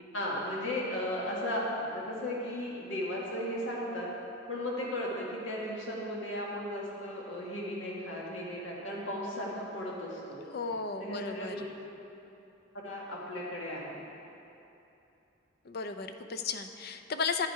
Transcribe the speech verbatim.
हां, म्हणजे अ, असं आता कसं आहे, की देवाचं हे सांगतात, पण मग ते कळतं, की त्या दिवसांमध्ये आपण जास्त अ, हेवी नाही खात, हे नाही खात, कारण पाऊस सारखा पडत असतो. हो, तर ह्या सगळ्या बरोबर. गोष्टी आता आपल्याकडे आहेत. बरोबर, खूपच छान. तर मला सांग